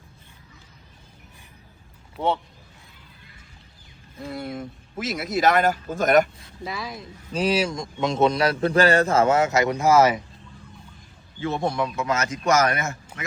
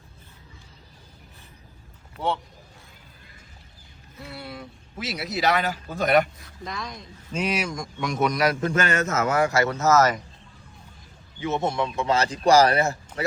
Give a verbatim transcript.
พวกอืมผู้หญิงก็ขี่ได้นะคนสวยนะได้นี่บางคนนะเพื่อนๆจะถามว่าใครคนท่ายอยู่กับผมประมาณอาทิตย์กว่าเลยเนี่ย